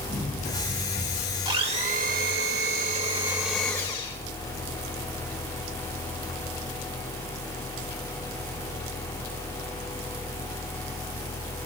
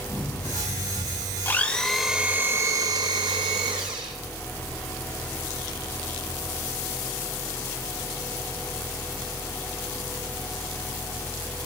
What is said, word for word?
(no speech)